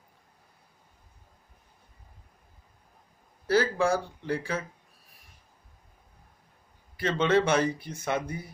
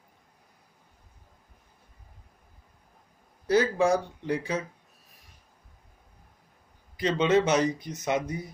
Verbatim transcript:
एक बार लेखक के बड़े भाई की शादी